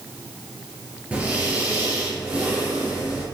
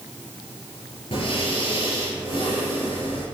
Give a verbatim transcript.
(no speech)